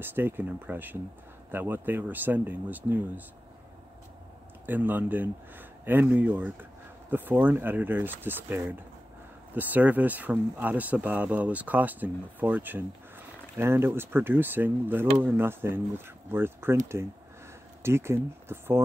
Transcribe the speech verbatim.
mistaken impression that what they were sending was news. In London and New York, the foreign editors despaired. The service from Addis Ababa was costing them a fortune, and it was producing little or nothing with, worth printing. Deacon, the foreign